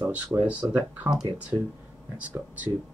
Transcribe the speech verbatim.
those squares, so that can't be a two. That's got to